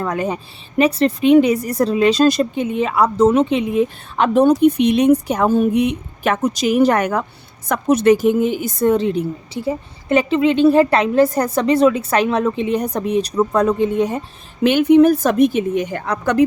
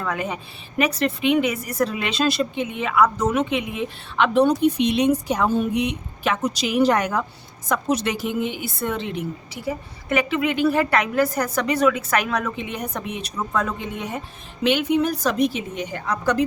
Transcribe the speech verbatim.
वाले हैं। Next fifteen days इस रिलेशनशिप के लिए आप दोनों के लिए आप दोनों की फीलिंग्स क्या होंगी, क्या कुछ चेंज आएगा, सब कुछ देखेंगे इस रीडिंग में, ठीक है। कलेक्टिव रीडिंग है, टाइमलेस है, सभी ज़ोडिक साइन वालों के लिए है, सभी एज ग्रुप वालों के लिए है, मेल फीमेल सभी के लिए है। आप कभी